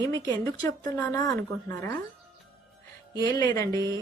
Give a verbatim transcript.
మీకు ఎందుకు చెప్తున్నానా అనుకుంటున్నారా? ఏం లేదండి,